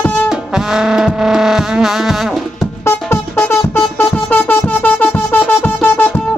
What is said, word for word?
(no speech)